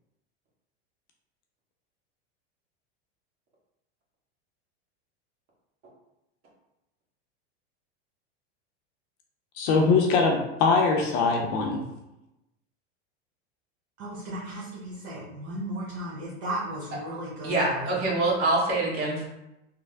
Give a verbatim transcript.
So who's got a buyer side one? I was gonna ask if you say it one more time, is that was really Yeah, good. okay, well, I'll say it again